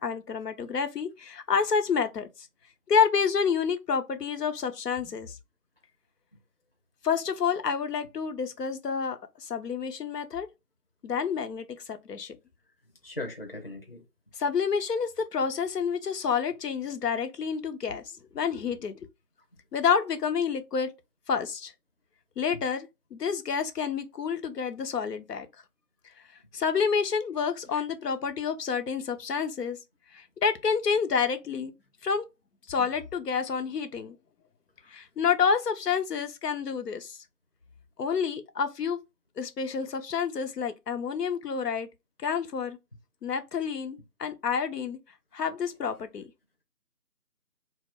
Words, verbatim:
and chromatography are such methods. They are based on unique properties of substances. First of all, I would like to discuss the sublimation method, then magnetic separation. Sure, sure, definitely. Sublimation is the process in which a solid changes directly into gas when heated without becoming liquid first. Later, this gas can be cooled to get the solid back. Sublimation works on the property of certain substances that can change directly from solid to gas on heating. Not all substances can do this. Only a few special substances like ammonium chloride, camphor, naphthalene, and iodine have this property.